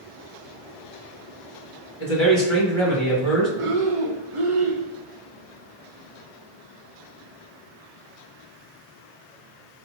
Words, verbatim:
It's a very strange remedy, I've heard.